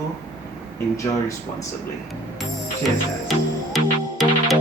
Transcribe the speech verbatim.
Enjoy responsibly. Cheers, guys.